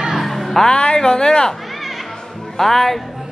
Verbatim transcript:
Hai, Vanela. Hai.